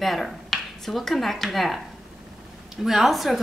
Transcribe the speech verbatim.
better. So we'll come back to that. We also are going